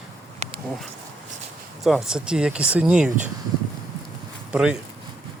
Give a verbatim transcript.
О, так, це ті, які синіють при